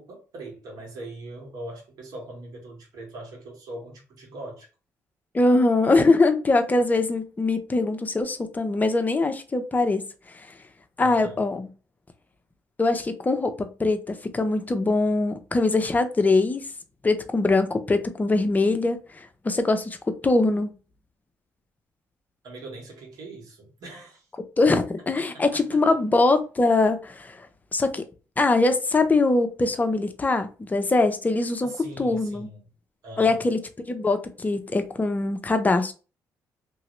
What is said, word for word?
roupa preta, mas aí eu eu acho que o pessoal quando me vê todo de preto acha que eu sou algum tipo de gótico. Aham. Pior que às vezes me, me perguntam se eu sou também, mas eu nem acho que eu pareço. Ah, Aham. ó, eu acho que com roupa preta fica muito bom camisa xadrez, preto com branco, preto com vermelha. Você gosta de coturno? Amiga, eu nem sei o que que é isso. Cotu- É tipo uma bota, só que, ah, já sabe o pessoal militar do exército? Eles usam Sim, coturno. sim. É Aham. aquele tipo de bota que é com cadastro.